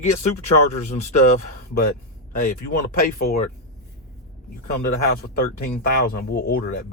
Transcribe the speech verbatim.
get superchargers and stuff, but hey, if you want to pay for it, you come to the house with thirteen thousand, we'll order that